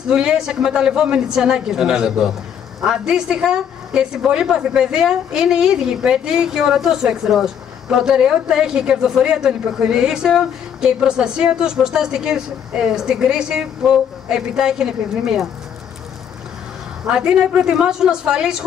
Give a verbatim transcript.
δουλειές εκμεταλλευόμενοι τις ανάγκες μας. Ένα λεπτό. Αντίστοιχα και στην πολύπαθη παιδεία είναι οι ίδιοι πέτοιοι και ορατός ο εχθρός. Προτεραιότητα έχει η κερδοφορία των επιχειρήσεων και η προστασία τους μπροστά στην κρίση που επιτάχυνε η επιδημία. Αντί να προετοιμάσουν ασφαλείς